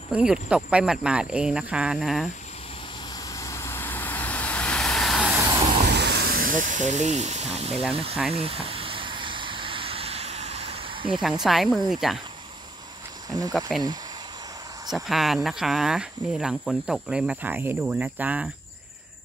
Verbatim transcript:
เพิ่งหยุดตกไปหมาดๆเองนะคะนะรถเคอรี่ผ่านไปแล้วนะคะนี่ค่ะนี่ทางซ้ายมือจ้ะอันนู้นก็เป็นสะพานนะคะนี่หลังฝนตกเลยมาถ่ายให้ดูนะจ้า